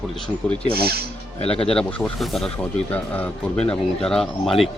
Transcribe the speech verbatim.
পরিদর্শন করেছি এবং এলাকায় যারা বসবাস করে তারা সহযোগিতা করবেন এবং যারা মালিক